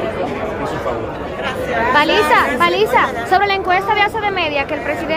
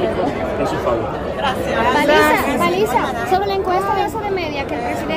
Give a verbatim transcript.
Paliza, Paliza, sobre la encuesta de hace de media que el presidente